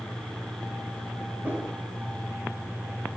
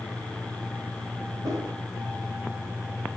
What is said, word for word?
(no speech)